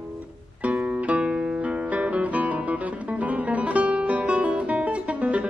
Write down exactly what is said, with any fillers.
(no speech)